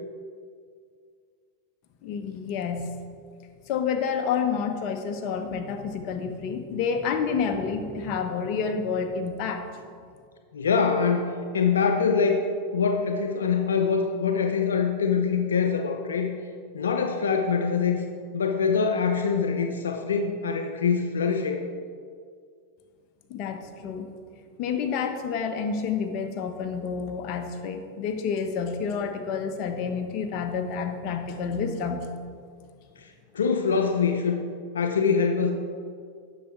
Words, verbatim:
Yes. So, whether or not choices are metaphysically free, they undeniably have a real world impact. Yeah, and impact is like what ethics un- uh, what, what ethics ultimately cares about, right? Not abstract metaphysics, but whether actions reduce suffering and increase flourishing. That's true. Maybe that's where ancient debates often go astray. They chase a theoretical certainty rather than practical wisdom. True philosophy should actually help us